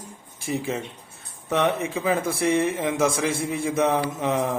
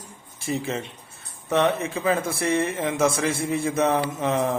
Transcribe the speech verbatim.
ਠੀਕ ਹੈ। ਤਾਂ ਇੱਕ ਭੈਣ ਤੁਸੀਂ ਦੱਸ ਰਹੇ ਸੀ ਵੀ ਜਿੱਦਾਂ